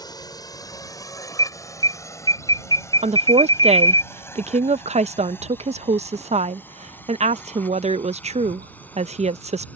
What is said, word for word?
On the fourth day the king of Khaistan took his host aside and asked him whether it was true, as he had suspected,